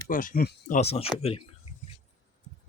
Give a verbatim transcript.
Var. Al sana çok vereyim.